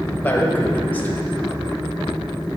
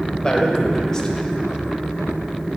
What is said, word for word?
Paracautist.